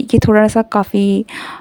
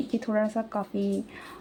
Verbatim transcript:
ये थोड़ा-सा काफ़ी